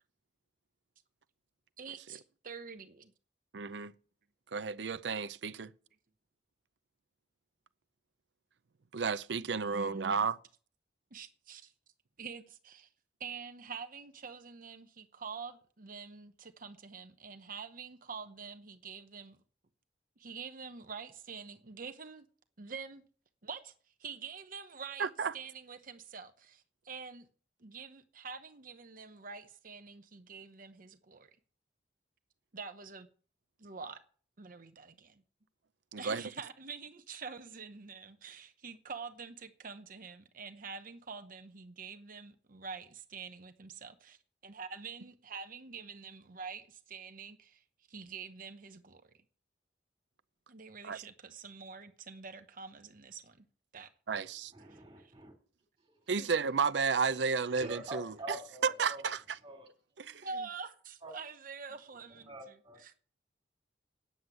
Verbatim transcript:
eight thirty. Mm-hmm. Go ahead, do your thing, speaker. We got a speaker in the room, y'all. It's, and having chosen them, he called them to come to him. And having called them, he gave them, he gave them right standing, gave him them, what? He gave them right standing with himself. And give having given them right standing, he gave them his glory. That was a lot. I'm going to read that again. Go ahead. Having chosen them, he called them to come to him. And having called them, he gave them right standing with himself. And having having given them right standing, he gave them his glory. And they really nice. should have put some more, some better commas in this one. That nice. He said, my bad, Isaiah eleven two. uh, Isaiah eleven two.